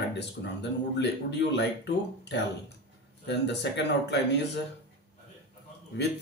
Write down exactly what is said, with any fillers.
Then would, would you like to tell? Then the second outline is with